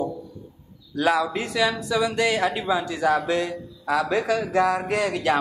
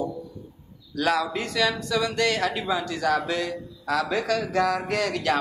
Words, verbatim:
Lao this and seven day advantage abe abe ka garge